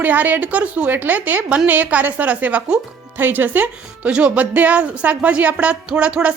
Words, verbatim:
હારે એડ કરશું એટલે તે બંને એકારે સરસ એવા કૂક થઈ જશે. તો જો બધા શાકભાજી આપણા થોડા થોડા